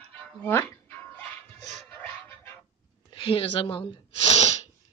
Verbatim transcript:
What? Here's a moan.